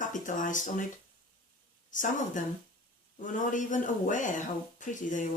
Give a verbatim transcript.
capitalized on it. Some of them were not even aware how pretty they were.